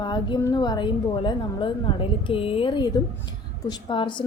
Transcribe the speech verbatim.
ഭാഗ്യം എന്ന് പറയും പോലെ നമ്മൾ നടയിൽ കയറിയതും പുഷ്പാർച്ചന